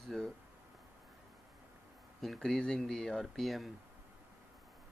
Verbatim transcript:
uh, increasing the R P M